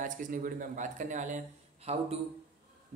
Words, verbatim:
आज की इस नई वीडियो में हम बात करने वाले हैं हाउ टू